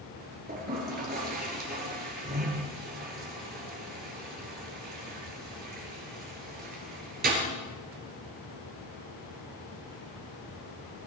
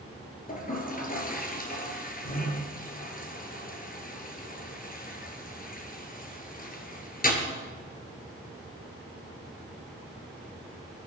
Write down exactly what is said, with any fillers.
(no speech)